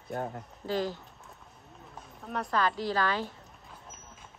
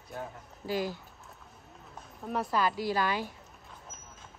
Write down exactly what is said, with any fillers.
เดีธรรมศาสตร์ดีไร